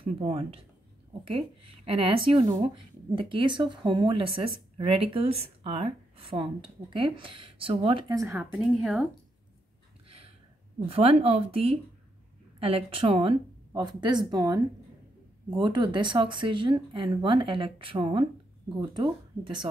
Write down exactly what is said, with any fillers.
bond. Okay, and as you know, in the case of homolysis, radicals are formed. Okay, so what is happening here? One of the electron of this bond go to this oxygen and one electron go to this oxygen.